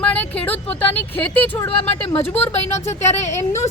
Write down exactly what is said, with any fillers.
ખેડૂત પોતાની ખેતી છોડવા માટે મજબૂર બન્યો છે ત્યારે એમનું